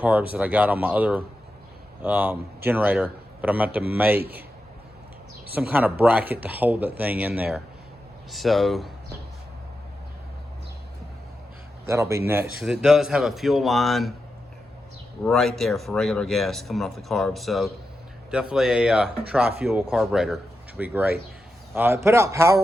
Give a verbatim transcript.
carbs that I got on my other um, generator, but I'm about to make some kind of bracket to hold that thing in there. So that'll be next, because it does have a fuel line right there for regular gas coming off the carb. So definitely a uh, tri-fuel carburetor, which will be great. Uh, put out power